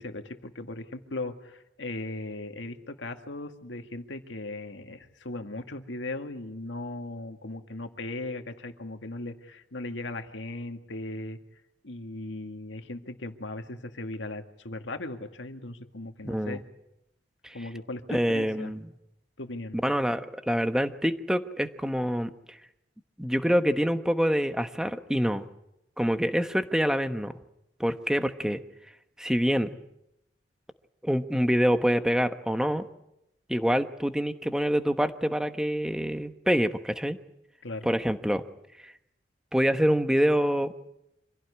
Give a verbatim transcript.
¿cachai? Porque, por ejemplo, eh, he visto casos de gente que sube muchos videos y no, como que no pega, ¿cachai? Como que no le, no le llega a la gente. Y hay gente que a veces se hace viral súper rápido, ¿cachai? Entonces, como que no sé, Mm. como que cuál es tu experiencia, Em, tu opinión. bueno, la, la verdad en TikTok es como, yo creo que tiene un poco de azar y no. Como que es suerte y a la vez no. ¿Por qué? Porque si bien un, un video puede pegar o no, igual tú tienes que poner de tu parte para que pegue, pues, ¿cachai? Claro. Por ejemplo, podía hacer un video